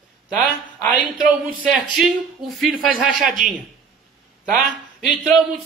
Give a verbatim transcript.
Tá? Aí entrou muito certinho, o filho faz rachadinha. Tá? Entrou muito